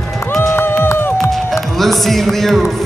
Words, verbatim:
Lucy Liu